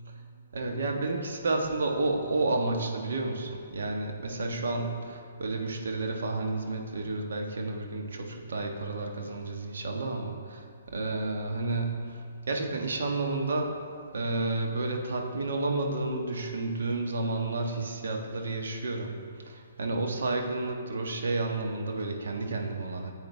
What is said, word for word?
Evet, yani benimkisi de aslında o o amaçlı, biliyor musun? Yani mesela şu an böyle müşterilere falan hani hizmet veriyoruz. Belki yarın öbür gün çok çok daha iyi paralar kazanacağız inşallah ama eee, hani gerçekten iş anlamında eee, böyle tatmin olamadığımı düşündüğüm zamanlar, hissiyatları yaşıyorum. Hani o saygınlıktır, o şey anlamında böyle kendi kendime olan